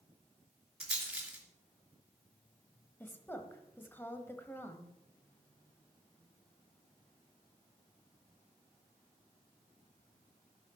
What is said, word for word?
This book was called the Quran.